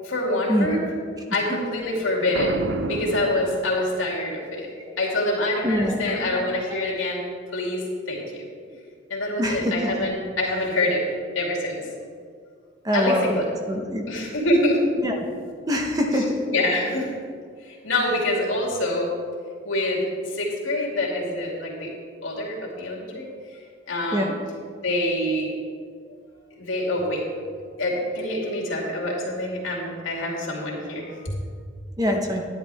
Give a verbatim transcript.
For one group, I completely forbid it because I was I was tired of it. I told them I don't Mm. understand. I don't want to hear it again. Please, thank you. And that was it. I haven't I haven't heard it ever since. At least in Oh, so it class. yeah. Yeah. No, because also with sixth grade, that is the, like the other of the elementary. Yeah. Um, they they oh wait, uh, can you can you talk about something? Um, I have someone here. Yeah, it's fine.